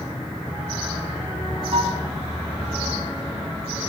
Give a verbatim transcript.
(no speech)